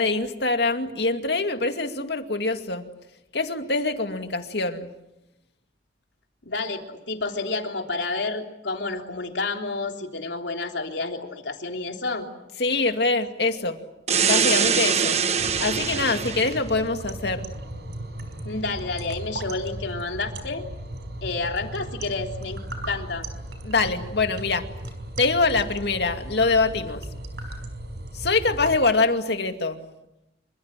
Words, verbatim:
de Instagram y entré y me parece súper curioso, que es un test de comunicación. Dale, tipo sería como para ver cómo nos comunicamos, si tenemos buenas habilidades de comunicación y eso. Sí, re, eso, básicamente eso. Así que nada, si querés lo podemos hacer. Dale, dale, ahí me llegó el link que me mandaste. Eh, arrancá si querés, me encanta. Dale, bueno, mira, te digo la primera, lo debatimos. ¿Soy capaz de guardar un secreto?